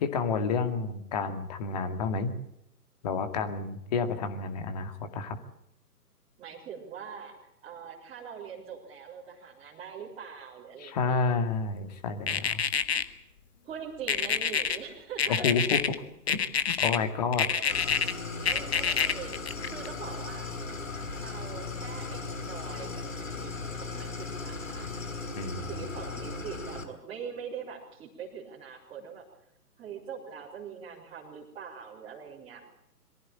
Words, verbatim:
พี่กังวลเรื่องการทำงานบ้างไหมแบบว่าการที่จะไปทำงานในอนาคตนะครับหมายถึงว่าเอ่อถ้าเราเรียนจบแล้วเราจะหางานได้หรือเปล่าหรืออะไรใช่ใช่แล้วพูดจริงๆไม่มีโอ้โหโอ้ my god คือต้องบอกว่าเราแค่ enjoy กับสิ่งที่ของชีวิตแบบไม่ไม่ได้แบบคิดไปถึงอนาคตว่าแบบเฮ้ยจบแล้วจะมีงานทำหรือเปล่าหรืออะไรอย่างเงี้ย